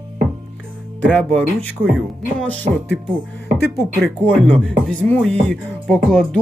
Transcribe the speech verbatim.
Треба ручкою? Ну а що, типу, типу прикольно. Візьму її, покладу